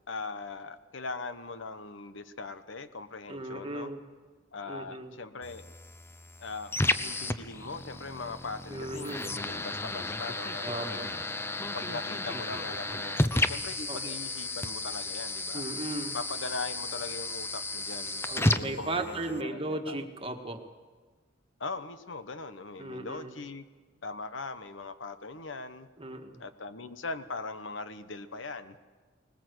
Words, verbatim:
ah, kailangan mo ng diskarte, comprehension, no? Mm. Ah, Mm. siyempre, ah, intindihin mo, siyempre yung mga puzzle kasi hindi naman yan basta-basta. Um, Pag nakita mo ng alam mo, siyempre pag-iisipan mo talaga yan, di ba? mm. Papaganahin mo talaga yung utak mo dyan. May pattern, may logic, opo. Oo, mismo, ganun. May, may Mm. logic, tama ka, may mga pattern yan. Mm. At ah, minsan parang mga riddle pa yan.